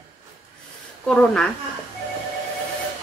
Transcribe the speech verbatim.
corona